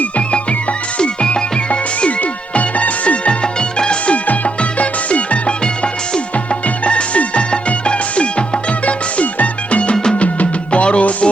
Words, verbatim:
বড়